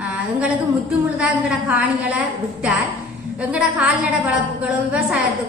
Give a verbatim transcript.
எங்களுக்கு முற்று முழுதாக எங்கட காணிகளை விட்டால் எங்கட கால்நடை வளர்ப்புகளும் விவசாயத்துக்கும்